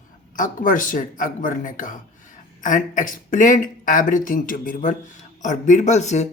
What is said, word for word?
Akbar said, Akbar ने कहा, and explained everything to Birbal, और बीरबल से